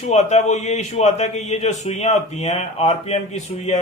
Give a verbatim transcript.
issue आता है वो ये इशू आता है कि ये जो सुइयां होती हैं, आरपीएम की सुई है,